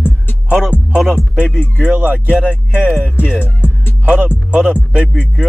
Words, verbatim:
Hold up, hold up, baby girl, I gotta have ya. Hold up, hold up, baby girl.